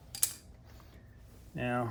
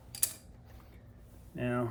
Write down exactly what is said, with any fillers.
Now,